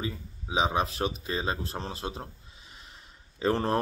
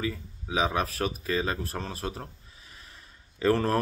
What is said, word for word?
La Rapshot, que es la que usamos nosotros, es un nuevo